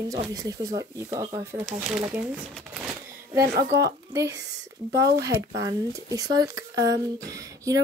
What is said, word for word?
obviously, because like you gotta go for the casual leggings. Then I got this bow headband. It's like um you know